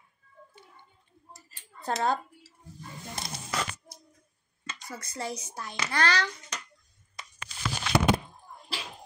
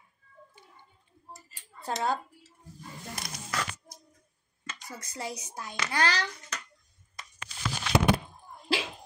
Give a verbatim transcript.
Sarap. Mag-slice tayo ng